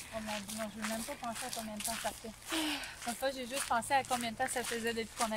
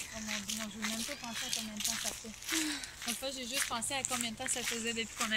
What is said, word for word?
Non, je ne sais même pas pensé à combien de temps ça fait. Enfin, j'ai juste pensé à combien de temps ça faisait depuis qu'on a